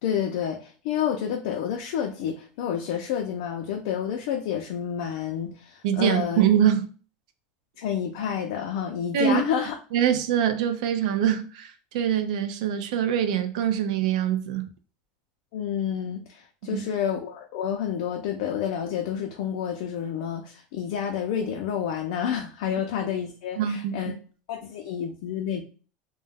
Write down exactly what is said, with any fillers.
对对对，因为我觉得北欧的设计，因为我是学设计嘛，我觉得北欧的设计也是蛮极简呃风的。成一派的哈，宜对，家。我也是，就非常的，对对对，是的，去了瑞典更是那个样子。嗯，就嗯，是我我有很多对北欧的了解都是通过这种什么宜家的瑞典肉丸呐、还有它的一些嗯，嗯高级椅子那